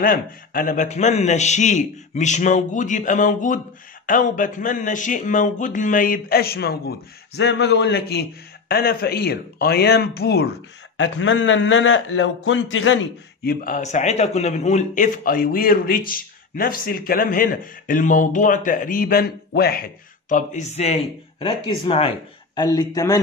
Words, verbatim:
تمام. أنا بتمنى شيء مش موجود يبقى موجود، أو بتمنى شيء موجود ما يبقاش موجود. زي ما أقول لك إيه، أنا فقير I am poor، أتمنى إن أنا لو كنت غني، يبقى ساعتها كنا بنقول if I were rich. نفس الكلام هنا، الموضوع تقريبا واحد. طب إزاي؟ ركز معايا. قال لي التمني